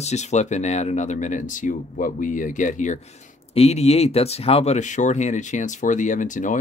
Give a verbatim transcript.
Let's just flip and add another minute and see what we uh, get here. eighty-eight, that's how about a shorthanded chance for the Edmonton Oilers?